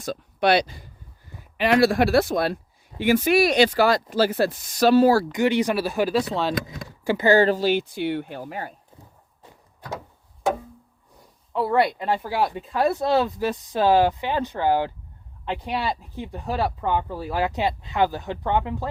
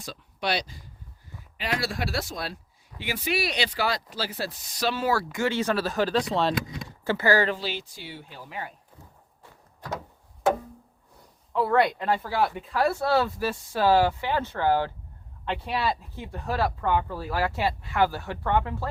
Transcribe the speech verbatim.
awesome. But, and under the hood of this one, you can see it's got, like I said, some more goodies under the hood of this one comparatively to Hail Mary. Oh, right, and I forgot, because of this uh, fan shroud, I can't keep the hood up properly. Like, I can't have the hood prop in place.